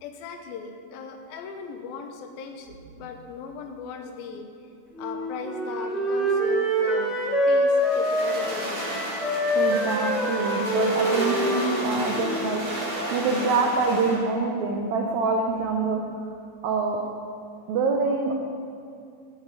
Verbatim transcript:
Exactly. Uh, everyone wants attention, but no one wants the uh, price that comes with uh, peace, capability. Exactly. But attention uh, just like you get trapped by doing anything, by falling from the uh, building